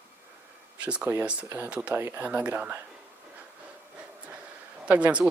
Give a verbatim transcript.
Wszystko jest tutaj nagrane. Tak więc